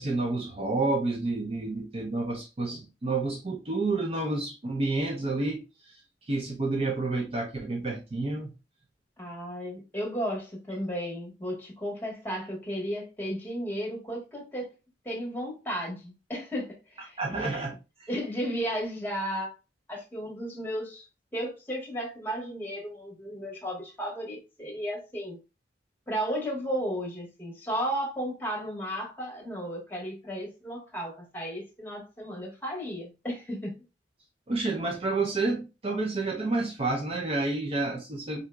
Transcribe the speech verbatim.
fazer novos hobbies, de, de, de ter novas coisas, novas culturas, novos ambientes ali que se poderia aproveitar, que é bem pertinho. Ai, eu gosto também. Vou te confessar que eu queria ter dinheiro, quanto que eu te- tenho vontade de, de viajar. Acho que um dos meus, se eu, se eu tivesse mais dinheiro, um dos meus hobbies favoritos seria assim, para onde eu vou hoje, assim, só apontar no mapa, não, eu quero ir para esse local, passar esse final de semana, eu faria. Oxe, mas para você talvez seja até mais fácil, né? Aí já, se você